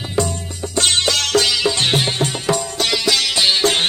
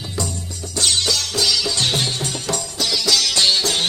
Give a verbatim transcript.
(no speech)